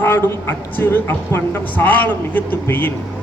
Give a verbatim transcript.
ஆடும் அச்சிறு அப்பண்டம் சாலம் மிகுத்து பெயின்